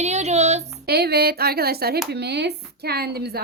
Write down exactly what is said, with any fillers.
Veriyoruz. Evet arkadaşlar, hepimiz kendimize